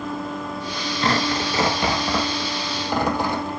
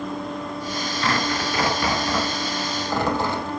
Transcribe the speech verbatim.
(no speech)